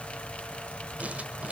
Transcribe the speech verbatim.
(no speech)